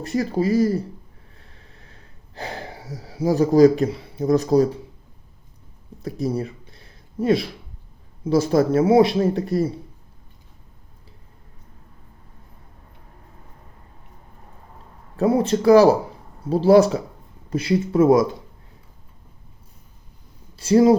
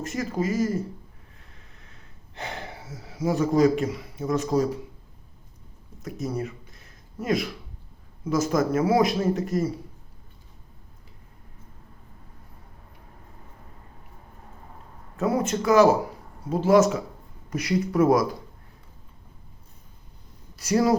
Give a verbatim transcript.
сітку і на заклепки в розклеп. Такий ніж. Ніж достатньо мощний такий. Кому цікаво, будь ласка, пишіть в приват. Ціну